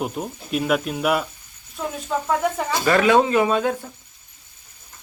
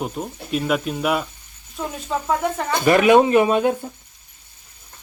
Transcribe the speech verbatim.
होतो तीनदा तीनदा सोनूश पप्पा जर सांगा घर लावून घेऊ माझं